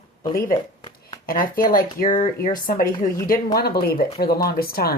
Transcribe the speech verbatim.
Believe it. And I feel like you're you're somebody who you didn't want to believe it for the longest time.